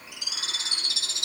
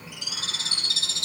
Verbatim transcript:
(no speech)